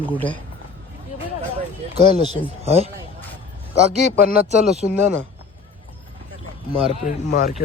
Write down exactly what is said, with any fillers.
कुठे काय लसूण आहे काकी? पन्नासचा लसूण द्या ना. Market market